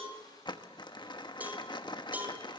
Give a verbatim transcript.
(no speech)